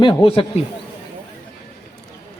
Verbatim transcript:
में हो सकती है।